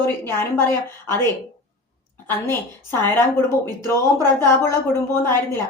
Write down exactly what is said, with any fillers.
Sorry ഞാനും പറയാം. അതെ, അന്നേ സായറാം കുടുംബവും ഇത്രയും പ്രതാപമുള്ള കുടുംബമൊന്നും ആയിരുന്നില്ല.